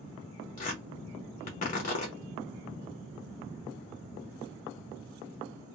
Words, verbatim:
(no speech)